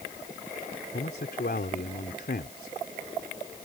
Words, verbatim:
Homosexuality among tramps.